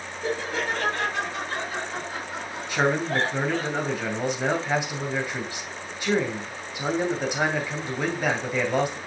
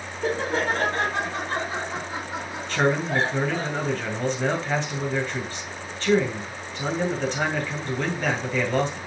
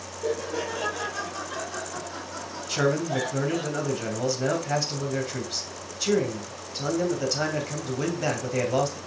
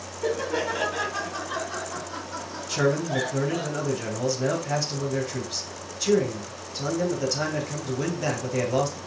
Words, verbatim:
Sherman, McClernand, and other generals now passed among their troops, cheering them, telling them that the time had come to win back what they had lost